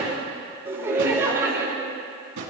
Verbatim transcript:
(no speech)